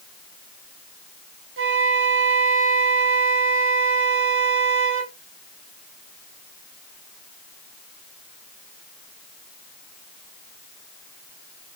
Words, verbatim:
(no speech)